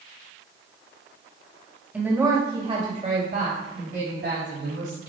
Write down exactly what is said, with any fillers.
In the north, he had to drive back, invading bands of linguists